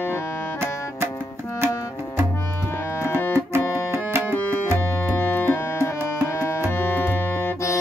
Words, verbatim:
(no speech)